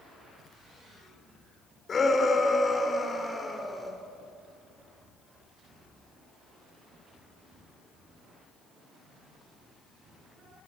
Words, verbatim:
(no speech)